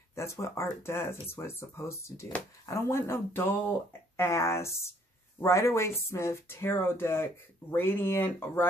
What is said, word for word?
That's what art does. It's what it's supposed to do. I don't want no dull ass Rider-Waite Smith tarot deck, radiant,